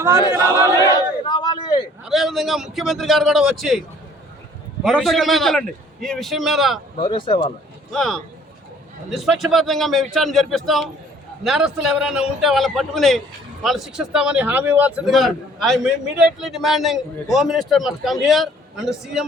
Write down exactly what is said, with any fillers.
రావాలి. అదేవిధంగా ముఖ్యమంత్రి గారు కూడా వచ్చి ఈ విషయం మీద భరోసా వాళ్ళ నిష్పక్షపాతంగా మేము విచారణ జరిపిస్తాం. నేరస్తులు ఎవరైనా ఉంటే వాళ్ళని పట్టుకుని వాళ్ళు శిక్షిస్తామని హామీ ఇవ్వాల్సిందిగా I immediately demanding home minister must come here and CM